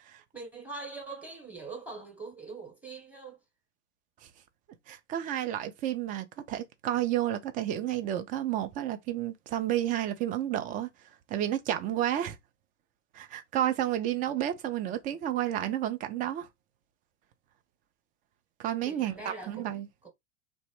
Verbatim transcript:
Đừng coi vô cái giữa phần mình cũng hiểu bộ phim thấy không? Có hai loại phim mà có thể coi vô là có thể hiểu ngay được á. Một á là phim zombie, hai là phim Ấn Độ á. Tại vì nó chậm quá. Coi xong rồi đi nấu bếp, xong rồi nửa tiếng sau quay lại nó vẫn cảnh đó. Coi mấy Thì ngàn thật ra tập là cũng cũng vậy. cũng